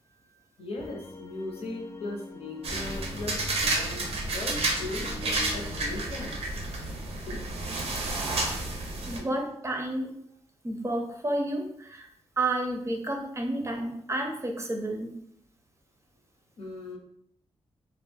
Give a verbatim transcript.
Yes, music plus nature plus sound all create perfect balance. What time work for you? I wake up anytime. I'm flexible. Hmm.